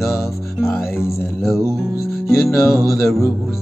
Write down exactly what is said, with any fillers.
Of highs and lows, you know the rules.